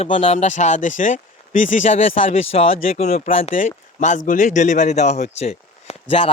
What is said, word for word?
আমরা সারা দেশে পিস হিসাবে সার্ভিস সহ যে কোনো প্রান্তে মাছগুলি ডেলিভারি দেওয়া হচ্ছে। যারা